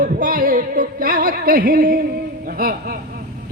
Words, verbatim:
पाए तो क्या कहने